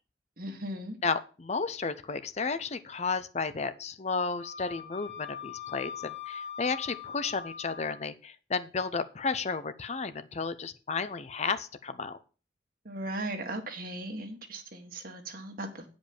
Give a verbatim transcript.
Mhm. Now, most earthquakes, they're actually caused by that slow, steady movement of these plates, and they actually push on each other and they then build up pressure over time until it just finally has to come out. Right. Okay. Interesting. So it's all about the